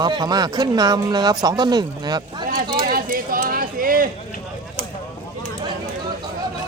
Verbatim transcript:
พม่าขึ้นนำนะครับสองต่อหนึ่งนะครับ